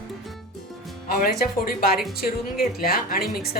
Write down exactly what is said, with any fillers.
आवळ्याच्या फोडी बारीक चिरून घेतल्या आणि मिक्सर